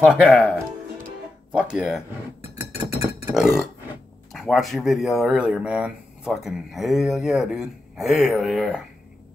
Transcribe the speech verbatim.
Fuck yeah. Fuck yeah. Watched your video earlier, man. Fucking hell yeah, dude. Hell yeah.